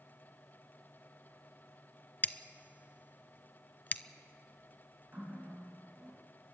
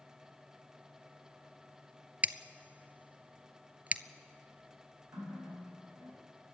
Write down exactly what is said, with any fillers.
(no speech)